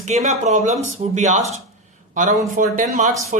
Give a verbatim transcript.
schema problems would be asked around for ten marks for